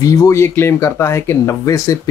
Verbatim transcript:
Vivo ये claim करता है कि नब्बे से